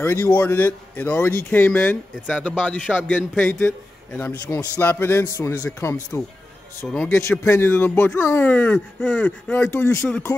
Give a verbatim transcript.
I already ordered it. It already came in. It's at the body shop getting painted. And I'm just going to slap it in as soon as it comes through. So don't get your opinion in a bunch. Hey, hey, I thought you said the